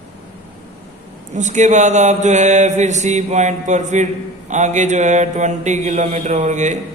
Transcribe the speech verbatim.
उसके बाद आप जो है फिर सी पॉइंट पर फिर आगे जो है ट्वेंटी किलोमीटर और गए।